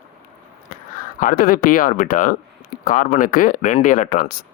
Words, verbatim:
அடுத்தது p orbital. கார்பனுக்கு ரெண்டு electrons.